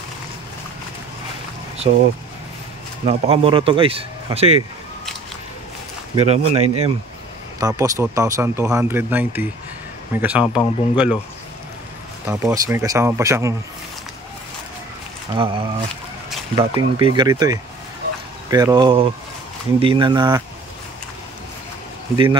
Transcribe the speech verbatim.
So napakamura to guys, kasi bira mo nine M tapos two thousand two hundred ninety, may kasama pang bungalow, tapos may kasama pa siyang uh, dating figure ito eh, pero hindi na na hindi na